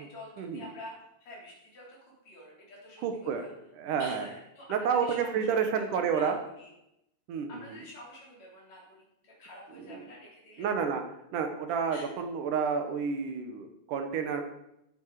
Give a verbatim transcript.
জল যদি আমরা হ্যাঁ, বৃষ্টির জল তো খুব পিওর এটা তো খুব সত্যি পা কথা। হ্যাঁ, হ্যাঁ। তো না আমরা তাও যদি ওটাকে সঙ্গে, সঙ্গে ফিল্টারেশন ব্যবহার করে না ওরা। করি হুম, হুম, আমরা হুম। যদি সঙ্গে, সঙ্গে ব্যবহার না করি, এটা খারাপ হয়ে যাবে না রেখে দিলে? না, না, না, না ওটা যখন ওরা ওই কন্টেইনার